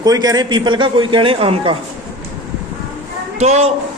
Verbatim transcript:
कोई कह रहे हैं पीपल का, कोई कह रहे हैं आम का। तो